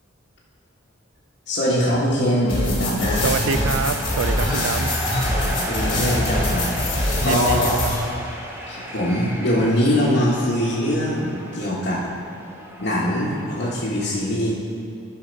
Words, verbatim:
สวัสดีครับพี่เคนผมดำนะสวัสดีครับสวัสดีครับคุณดยินดีที่ได้รู้จักครับำก็ยินดีผมเดี๋ยววันนี้เรามาคุยเรื่องเกี่ยวกับหนังแล้วก็ทีวีซีรีส์